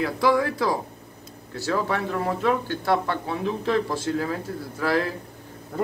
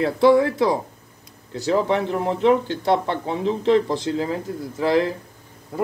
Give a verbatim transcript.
Todo esto que se va para dentro del motor te tapa conducto y posiblemente te trae